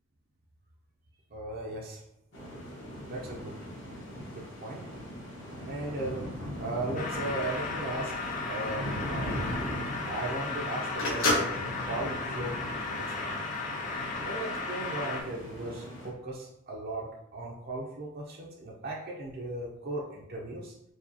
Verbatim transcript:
Uh, yes, that's a good, good point. And uh, uh, let's uh, let me ask. Uh, I want to ask uh, how flow. Well, explain why the was focus a lot on call flow questions in a packet into core interviews.